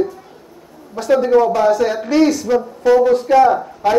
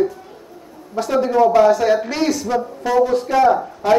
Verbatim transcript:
basta hindi ka mabasa, at least mag-focus ka.